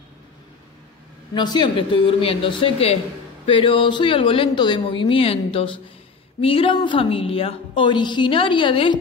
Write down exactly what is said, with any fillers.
No siempre estoy durmiendo, sé que, pero soy algo lento de movimientos. Mi gran familia, originaria de este